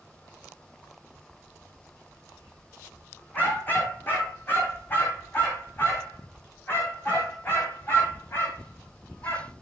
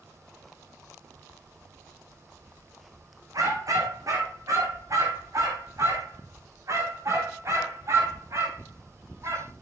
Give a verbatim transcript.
(no speech)